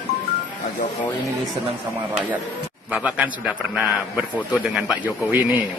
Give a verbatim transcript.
Pak Jokowi ini senang sama rakyat. Bapak kan sudah pernah berfoto dengan Pak Jokowi nih.